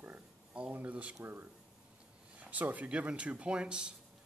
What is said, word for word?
squared, all into the square root. So if you're given two points,